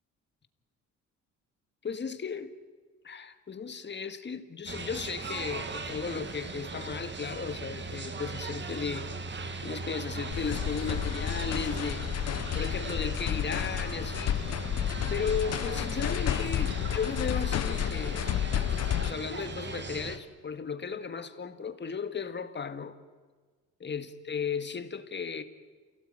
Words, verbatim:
Pues es que, pues no sé, es que yo sé, yo sé que todo lo que, que está mal, claro, o sea, de que deshacerte de, tienes que deshacerte de las cosas materiales, de, por ejemplo, del que dirán y así, pero pues sinceramente yo lo veo así de que, pues hablando de cosas materiales, por ejemplo, ¿qué es lo que más compro? Pues yo creo que es ropa, ¿no? Este, siento que